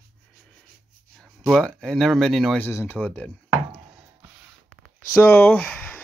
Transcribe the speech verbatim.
Well, it never made any noises until it did. So